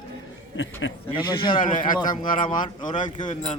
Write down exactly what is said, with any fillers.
Yeşil Yaralı Ethem Karaman Oran köyünden